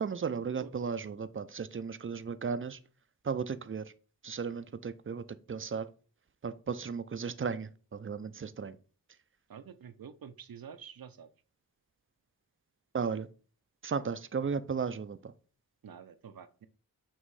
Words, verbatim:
Pá, mas olha, obrigado pela ajuda, pá, disseste aí umas coisas bacanas, pá, vou ter que ver, sinceramente vou ter que ver, vou ter que pensar, pá, pode ser uma coisa estranha, pode realmente ser estranho. Olha, tranquilo, quando precisares, já sabes. Pá, olha, fantástico, obrigado pela ajuda, pá. Nada, então vá.